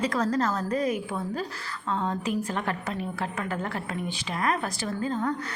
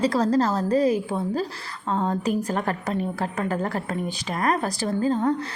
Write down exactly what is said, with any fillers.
அதுக்கு வந்து நான் வந்து இப்போ வந்து திங்ஸ் எல்லாம் கட் பண்ணி கட் பண்ணுறதெல்லாம் கட் பண்ணி வச்சுட்டேன். ஃபஸ்ட்டு வந்து நான்